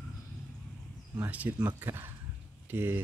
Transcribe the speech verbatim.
Masjid Megah di